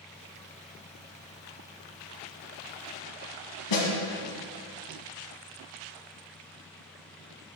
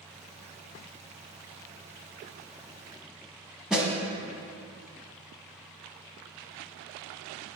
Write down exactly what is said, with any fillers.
(no speech)